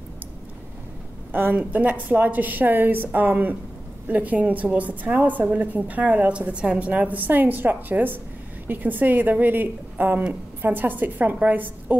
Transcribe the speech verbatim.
Um, the next slide just shows um, looking towards the tower, so we're looking parallel to the Thames now, of the same structures. You can see the really um, fantastic front brace, all